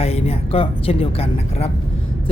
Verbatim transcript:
เนี่ยก็เช่นเดียวกันนะครับ